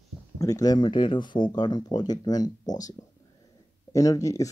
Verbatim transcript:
reclaim material for garden project when possible. Energy